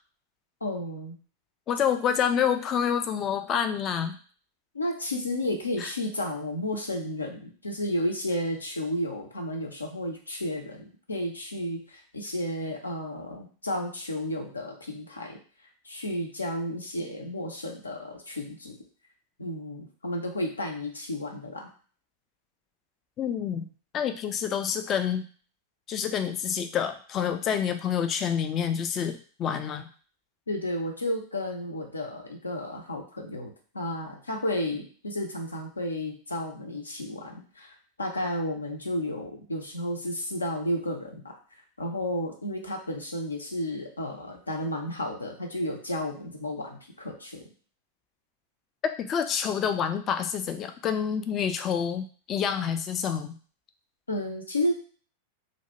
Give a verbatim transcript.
哦，我在我国家没有朋友怎么办啦？那其实你也可以去找陌生人，就是有一些球友，他们有时候会缺人，可以去一些呃招球友的平台去加入一些陌生的群组，嗯，他们都会带你一起玩的啦。嗯，那你平时都是跟就是跟你自己的朋友在你的朋友圈里面就是玩吗？对对，我就跟我的一个好朋友，他他会就是常常会找我们一起玩，大概我们就有有时候是四到六个人吧。然后因为他本身也是呃打得蛮好的，他就有教我们怎么玩皮克球。那匹克球的玩法是怎样？跟羽球一样还是什么？呃，其实